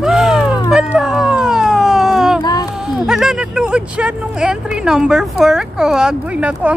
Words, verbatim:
Hala! Hala, natuod siya nung entry number four ko. Agoy na ko.